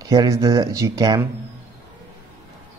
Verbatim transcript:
Here is the Gcam.